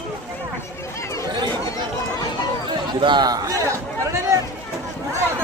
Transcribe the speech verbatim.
Kita